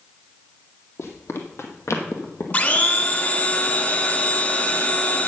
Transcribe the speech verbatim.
(no speech)